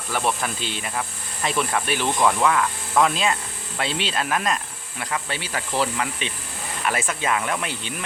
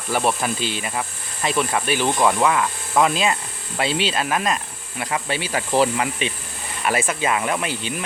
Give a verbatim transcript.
ระบบทันทีนะครับให้คนขับได้รู้ก่อนว่าตอนนี้ใบมีดอันนั้นน่ะนะครับใบมีดตัดโคนมันติดอะไรสักอย่างแล้วไม่หิน